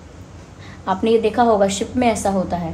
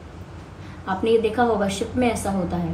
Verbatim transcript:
आपने ये देखा होगा शिप में ऐसा होता है।